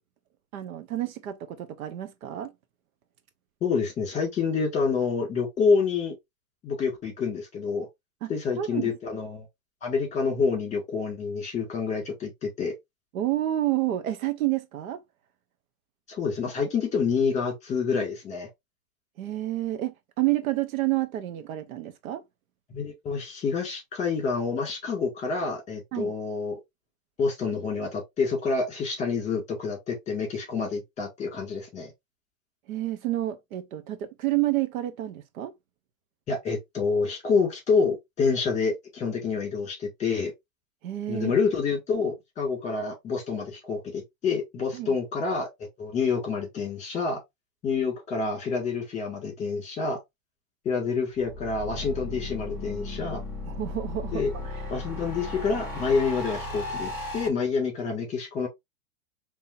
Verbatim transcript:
あの、楽しかったこととかありますか？そうですね、最近で言うと、あの、旅行に僕よく行くんですけど、あ、つい最そうなん近で言うと、あですね。の、アメリカの方に旅行ににしゅうかんぐらいちょっと行ってて、おお、え、最近ですか？そうですね、ま、最近って言ってもにがつぐらいですね。へえ、え、アメリカどちらのあたりに行かれたんですか？アメリカは東海岸を、ま、シカゴから、えっはい。と、ボストンの方に渡って、そこからし下にずっと下ってってメキシコまで行ったっていう感じですね。へえ、その、えっと、たと車で行かれたんですか？いや、えっと、飛行機と電車で基本的には移動してて、へうん、でもルートえ、で言うと、シカゴからボストンまで飛行機で行って、ボストはい。ンから、えっと、ニューヨークまで電車、ニューヨークからフィラデルフィアまで電車、フィラデルフィアからワシントン ディーシー まで電車、おお。で、ワシントン ディーシー からマイアミまでは飛行機で行って、マイアミからメキシコの